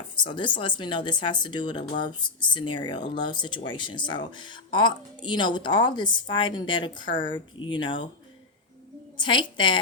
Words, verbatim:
So this lets me know this has to do with a love scenario, a love situation. So, all you know, with all this fighting that occurred, you know, take that